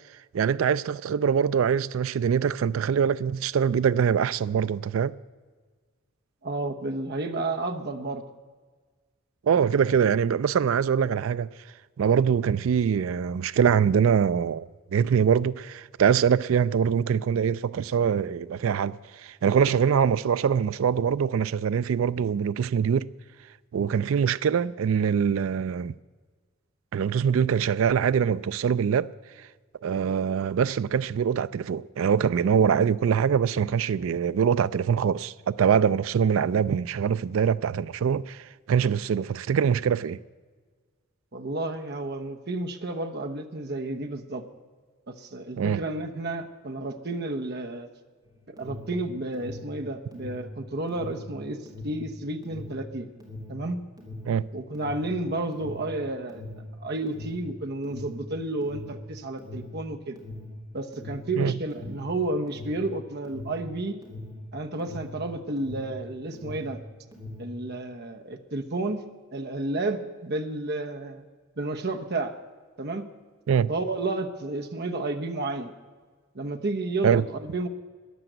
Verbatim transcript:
يعني انت عايز تاخد خبره برضه وعايز تمشي دنيتك، فانت خلي بالك ان انت تشتغل بايدك، ده هيبقى احسن برضه، انت فاهم. اه بال- هيبقى افضل برضه. اه كده كده يعني. ب- مثلا انا عايز اقول لك على حاجه. انا برضو كان في آه، مشكله عندنا جاتني برضو، كنت عايز اسالك فيها انت برضو، ممكن يكون ده ايه نفكر سوا يبقى فيها حل. يعني كنا شغالين على مشروع شبه المشروع ده برضو، وكنا شغالين فيه برضو بلوتوث موديول. وكان في مشكله ان ال- آه، البلوتوث موديول كان شغال عادي لما بتوصله باللاب، آه بس ما كانش بيلقط على التليفون. يعني هو كان بينور عادي وكل حاجه، بس ما كانش بي- بيلقط على التليفون خالص، حتى بعد ما نفصله من على اللاب ونشغله في الدايره بتاعه المشروع ما كانش بيفصله. فتفتكر المشكله في ايه؟ والله هو في مشكلة برضه قابلتني زي دي بالظبط. بس الفكرة إن إحنا كنا رابطين ال رابطينه ب- اسمه إيه ده، بكنترولر اسمه اس اي اس بي اتنين وتلاتين. تمام. مم. وكنا عاملين برضه اي اي او تي، وكنا مظبطين له انترفيس على التليفون وكده. بس كان في مم. مشكلة إن هو مش بيلقط من الاي بي. يعني أنت مثلا أنت رابط ال- اللي اسمه إيه ده، ال- التليفون، ال- اللاب بال بالمشروع بتاعك. تمام. مم. فهو لقط اسمه ايه ده اي بي معين. لما تيجي حلو. يلقط اي بي